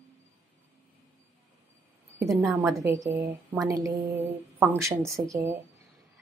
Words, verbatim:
ಇದನ್ನು ಮದುವೆಗೆ, ಮನೇಲಿ ಫಂಕ್ಷನ್ಸಿಗೆ,